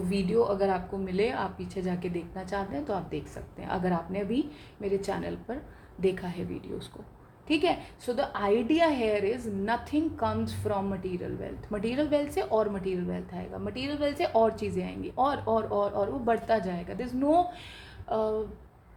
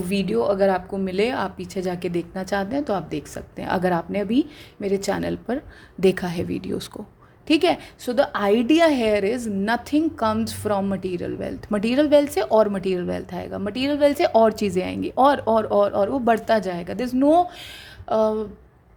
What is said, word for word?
Video अगर आपको मिले, आप पीछे जाके देखना चाहते हैं तो आप देख सकते हैं, अगर आपने अभी मेरे चैनल पर देखा है वीडियोस को, ठीक है। So the idea here is nothing comes from material wealth. Material wealth से और मटीरियल वेल्थ आएगा, मटीरियल वेल्थ से और चीज़ें आएंगी और और और और वो बढ़ता जाएगा। This no